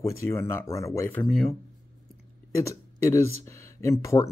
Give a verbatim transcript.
with you and not run away from you. It's, it is important